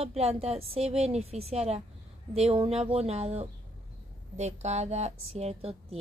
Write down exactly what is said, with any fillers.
La planta se beneficiará de un abonado de cada cierto tiempo.